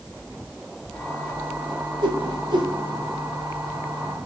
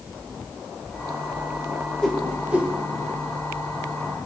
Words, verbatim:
(no speech)